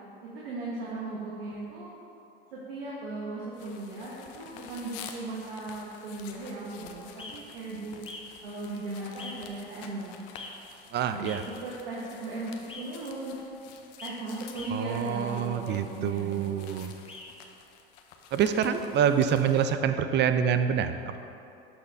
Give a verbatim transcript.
Itu dengan cara ngomongnya itu setiap, eee, masuk kuliah itu bukan buku mata kuliahnya langsung dapat, tapi kayak di, eee, meja baca ada T M-nya. Ah, Nah, iya. ikut tes U-M-P dulu, tes masuk kuliah Oh, gitu. gitu. Tapi sekarang, eee, bisa menyelesaikan perkuliahan dengan benar?